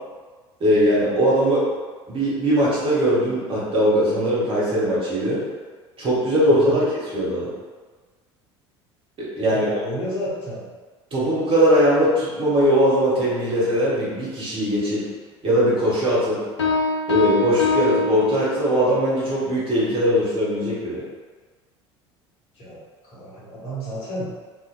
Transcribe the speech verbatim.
E, yani o adamı bir, bir maçta gördüm. Hatta o da sanırım Kayseri maçıydı. Çok güzel ortalar kesiyordu adam. E, Yani Ya öyle zaten. topu bu kadar ayağında tutmamayı o adama tembihleseler bir, bir kişiyi geçip ya da bir koşu atıp e, boşluk yaratıp orta açsa o adam bence çok büyük tehlikeler oluşturabilecek biri. Ya adam zaten